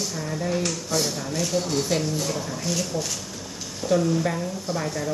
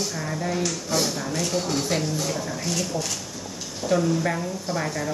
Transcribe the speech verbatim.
ลูกค้าได้เอาเอกสารให้ครบหรือเซ็นเอกสารให้ครบจนแบงค์สบายใจแล้ว